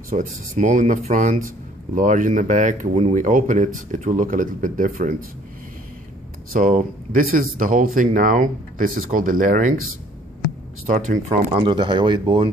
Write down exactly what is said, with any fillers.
So it's small in the front, large in the back. When we open it, it will look a little bit different. So this is the whole thing now. This is called the larynx, starting from under the hyoid bone